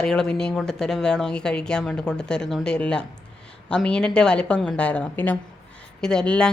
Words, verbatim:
കറികൾ പിന്നെയും കൊണ്ടുത്തരും, വേണമെങ്കിൽ കഴിക്കാൻ വേണ്ടി കൊണ്ടുത്തരുന്നുണ്ട് എല്ലാം. ആ മീനിൻ്റെ വലിപ്പം കണ്ടായിരുന്നു. പിന്നെ ഇതെല്ലാം